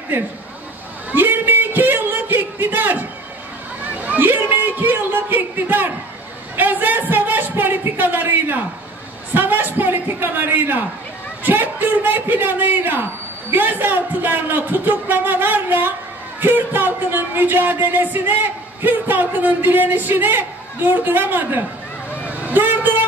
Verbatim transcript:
yirmi iki yıllık iktidar, yirmi iki yıllık iktidar özel savaş politikalarıyla, savaş politikalarıyla, çöktürme planıyla, gözaltılarla, tutuklamalarla Kürt halkının mücadelesini, Kürt halkının direnişini durduramadı. Durduramadı.